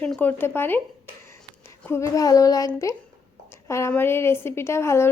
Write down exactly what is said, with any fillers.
করতে পারেন, খুবই ভালো লাগবে। আর আমার এই রেসিপিটা ভালো